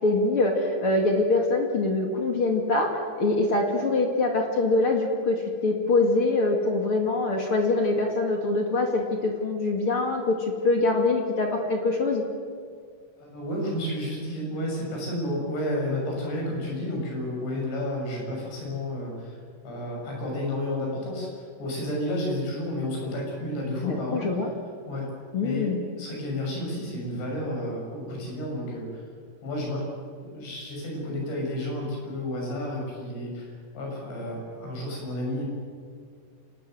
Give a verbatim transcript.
t'es dit, heu heu: «Il y a des personnes qui ne me conviennent pas» et et ça a toujours été à partir de là, du coup, que tu t'es posé, heu, pour vraiment, heu, choisir les personnes autour de toi, celles qui te font du bien, que tu peux garder, qui t'apportent quelque chose? Heu, ouais, je me suis juste dit: «Ouais, cette personne me ouais, elle m'apporte rien», comme tu dis, donc heu, ouais, là, je vais pas forcément, heu heu, accorder énormément d'importance. Bon, ces amis-là, je les ai toujours, mais on se contacte une à deux fois par D'accord, an. je vois. Ouais, mais Mmh. c'est vrai que l'énergie aussi, c'est une valeur, heu, au quotidien, donc heu, moi, je m'in j'essaye de connecter avec des gens un petit peu au hasard et puis hop, heu, un jour, c'est mon ami.